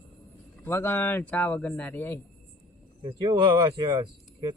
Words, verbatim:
વગણ ચા વગર ના રે કેવું હવા છે